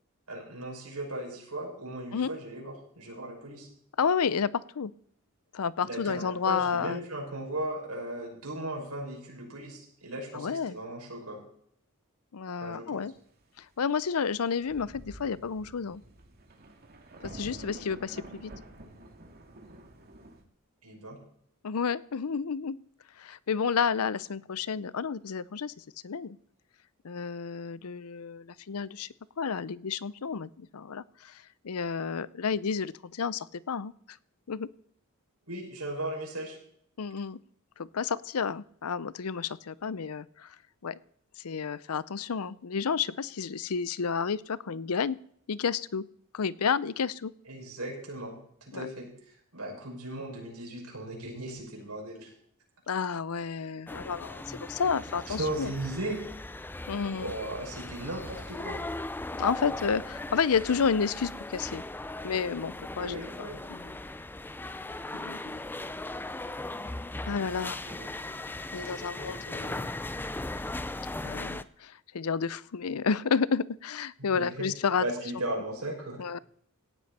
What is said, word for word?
Alors non, si je veux parler six fois, au moins huit Mmh mh. fois, je vais aller voir. Je vais voir la police. Ah oui, oui, il y en a partout. Enfin, La partout dans les dernière fois, j'ai endroits même vu un convoi, heu, d'au moins vingt véhicules de police et là, je ah pensais que c'était ouais? vraiment chaud, quoi. Heu, Enfin, je ah ouais. pense. Ouais, moi aussi j'en j'en ai vu, mais en fait, des fois, il y a pas grand chose, hein. Enfin, c'est juste parce qu'il veut passer plus vite. Eh ben, Ouais. Mais bon, là là, la semaine prochaine oh non, c'est pas la semaine prochaine, c'est cette semaine, heu, de la finale de je sais pas quoi là, Ligue des champions, on m'a dit, enfin voilà et heu, là, ils disent le trente et un, sortez pas, hein. oui, je viens de voir le message. Mmh mh. Faut pas sortir. Ah, bah, en tout cas, moi, je sortirai pas, mais heu, ouais, c'est, heu, faire attention, hein. Les gens, je sais pas ce qui si s'il leur arrive, tu vois, quand ils gagnent, ils cassent tout. Quand ils perdent, ils cassent tout. Exactement, tout à Ouais. fait. Bah, coupe du monde deux mille dix-huit quand on a gagné, c'était le bordel. Ah ouais, ah non, c'est pour ça, faire attention. Champs-Élysées, Mmh. oh, c'était n'importe quoi. En fait, heu, en fait, il y a toujours une excuse pour casser, mais bon, moi, je n'aime pas. Ah là là, on est dans un monde, j'allais dire de fou, mais heu, mais voilà, faut juste faire Bah, c'est attention. littéralement ça, quoi. Ouais.